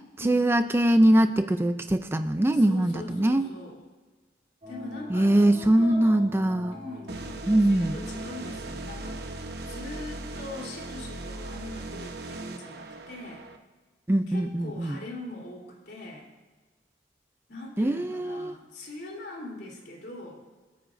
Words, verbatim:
梅雨明けになってくる季節だもんね、日本だとね。えー、そうなんだ。うん。違うんですよ。ずーっとしとしと晴れの日があるんじゃなくて、うんうん結構うん晴れも多くて、なんうん。えていうのかー、な、梅雨なんですけど、